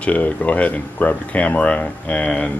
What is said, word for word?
to go ahead and grab your camera and